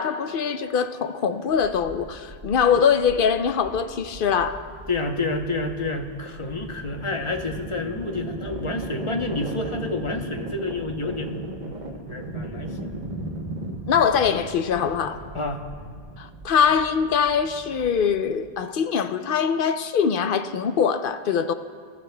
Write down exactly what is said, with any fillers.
它不是这个恐恐怖的动物。你看，我都已经给了你好多提示了。对呀、啊，对呀、啊，对呀、啊，对呀、啊，很可爱，而且是在陆地上它玩水。关键你说它这个玩水，这个又有点蛮难写。那我再给你个提示好不好？啊，它应该是啊，今年不是，它应该去年还挺火的这个动物。